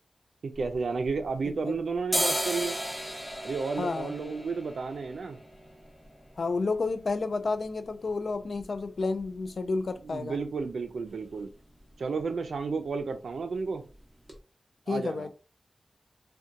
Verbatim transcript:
कि कैसे जाना है, क्योंकि अभी तो अपने दोनों ने बात करी है, अभी और लो, और हाँ लोगों को भी तो बताना है ना। हाँ, उन लोग को भी पहले बता देंगे तब तो वो लोग अपने हिसाब से प्लान शेड्यूल कर पाएगा। बिल्कुल बिल्कुल बिल्कुल। चलो फिर मैं शाम को कॉल करता हूँ ना तुमको, आ ठीक है जाना। भाई।